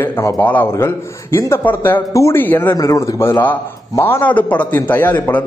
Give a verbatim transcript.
நம்ம பாலா அவர்கள் இந்த படத்தை டூ டி என்டர்டைன்மெண்ட் நிறுவனத்துக்கு பதிலாக மாநாடு படத்தின் தயாரிப்பாளர்